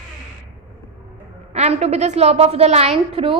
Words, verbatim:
I am to be the slope of the line through